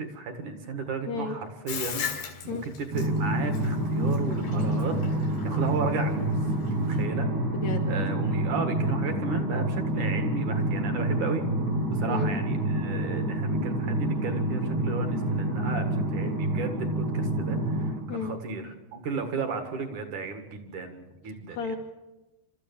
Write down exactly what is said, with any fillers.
في حياة الإنسان لدرجة إن هو إمم. حرفيًا إمم. ممكن تفرق معاه في اختياره للقرارات ياخدها وهو راجع على الكرسي، متخيلة؟ بجد. آآ وبي آه بيتكلموا في حاجات كمان بقى بشكل علمي بحت، يعني أنا باحب أوي بصراحة إمم. يعني آآ إن إحنا بنتكلم في الحاجات دي نتكلم فيها بشكل اللي هو نستندها بشكل علمي، بجد البودكاست ده كان إمم. خطير، ممكن لو كده أبعته لِك بجد هيعجبِك جدًا، جدًا يعني. خلا